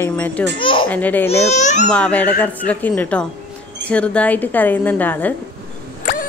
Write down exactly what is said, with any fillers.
ക്ലൈമറ്റും അതിൻ്റെ ഇടയിൽ വാവയുടെ കരച്ചിലൊക്കെ ഉണ്ട് കേട്ടോ. ചെറുതായിട്ട് കരയുന്നുണ്ട് ആള്.